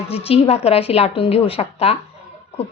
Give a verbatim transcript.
बाजरीची ही भाकर अशी लाटून घेऊ शकता. खूप